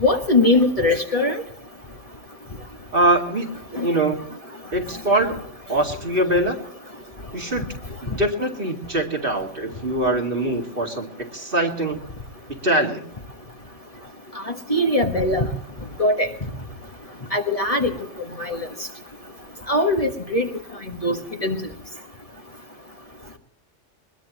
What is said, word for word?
What's the name of the restaurant? Uh, we, you know, it's called Austria Bella. You should definitely check it out if you are in the mood for some exciting Italian. Asteria Bella. Got it. I will add it to my list. It's always great to find those hidden gems.